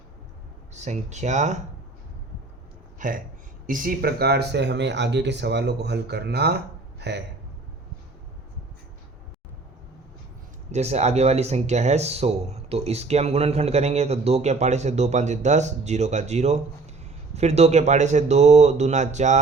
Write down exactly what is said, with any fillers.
संख्या है। इसी प्रकार से हमें आगे के सवालों को हल करना है। जैसे आगे वाली संख्या है सौ, तो इसके हम गुणनखंड करेंगे तो दो के पाड़े से दो पाँच दस, जीरो का जीरो। फिर दो के पाड़े से दो दूना चार,